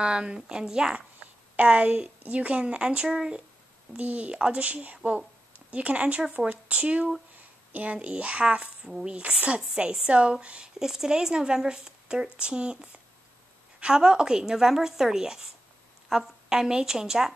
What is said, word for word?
Um, and yeah, uh, you can enter the audition, well, you can enter for two and a half weeks, let's say. So, if today is November thirteenth, how about, okay, November thirtieth. I'll, I may change that.